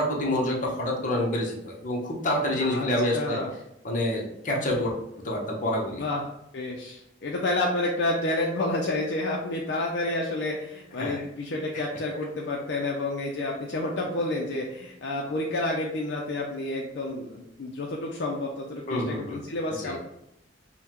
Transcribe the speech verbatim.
প্রতি মনোযোগটা হঠাৎ করে অনেক বেড়ে যেত এবং খুব তাড়াতাড়ি জিনিসগুলি আমি আচ্ছা। আসলে মানে ক্যাপচার করতে পারতাম পড়াগুলি। বাহ! বেশ। এটা তাইলে আপনার একটা ট্যালেন্ট বলা যায় যে আপনি তাড়াতাড়ি আসলে মানে হ্যাঁ। বিষয়টা ক্যাপচার করতে পারতেন এবং এই যে আপনি যেমনটা বললেন যে আ পরীক্ষার আগের দিন রাতে আপনি একদম যতটুকু সম্ভব ততটুকু হুম, চেষ্টা হুম, হুম। করতেন সিলেবাস জি।